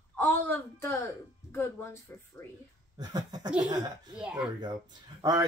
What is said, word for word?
all of the good ones for free. Yeah. There we go. All right.